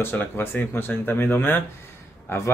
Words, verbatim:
של הכבשים, כמו שאני תמיד אומר, אבל